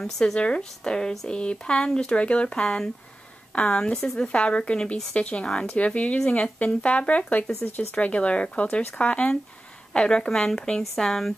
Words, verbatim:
scissors, there's a pen, just a regular pen. Um, this is the fabric we're going to be stitching onto. If you're using a thin fabric, like this is just regular quilter's cotton, I would recommend putting some